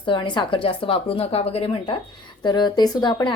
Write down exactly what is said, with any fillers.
आणि साखर जास्त वापरू नका वगैरे म्हणतात, तर ते सुद्धा आपण